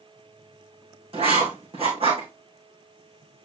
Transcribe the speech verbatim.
(no speech)